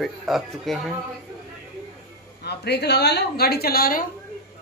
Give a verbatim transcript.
आ चुके हैं। आप ब्रेक लगा लो, गाड़ी चला रहे हो।